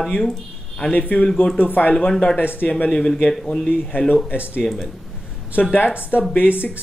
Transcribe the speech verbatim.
you, and if you will go to file one dot H T M L, you will get only hello H T M L. So that's the basic